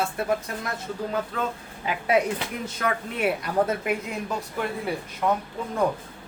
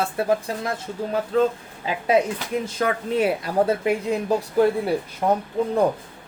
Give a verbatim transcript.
আসতে পারছেন না, শুধুমাত্র একটা স্ক্রিনশট নিয়ে আমাদের পেজে ইনবক্স করে দিলে সম্পূর্ণ